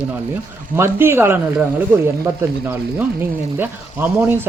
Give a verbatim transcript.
நாள்லையும் மத்திய காலம் நடுறவங்களுக்கு ஒரு எண்பத்தஞ்சு நாள்லையும் நீங்கள் இந்த அமோனியம்